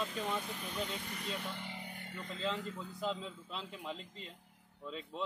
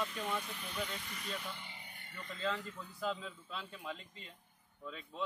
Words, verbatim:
आपके वहाँ से कूलर रेस्क्यू किया था, जो कल्याण जी बोली साहब मेरे दुकान के मालिक भी हैं और एक बहुत